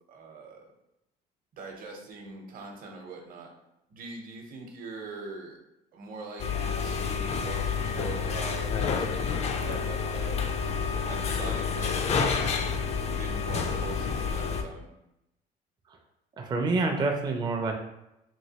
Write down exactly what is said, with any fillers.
uh, digesting content or whatnot, do you do you think you're more likely to see yourself grow past that and start being more wholesome with that time? Uh, For me, I'm definitely more like